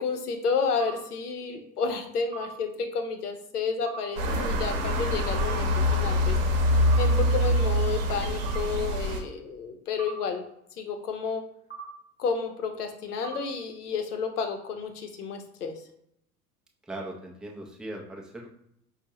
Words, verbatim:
Busito a ver si por arte de magia, entre comillas, se desaparecen y ya cuando llega el momento final, pues entro como en modo de pánico, eh, pero igual sigo como, como procrastinando y, y eso lo pago con muchísimo estrés. Claro, te entiendo. Sí, al parecer